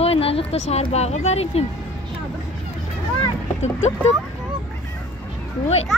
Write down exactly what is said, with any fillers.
Ой, мына жақта шар бағы бар екен. Тук-тук-тук. Ой.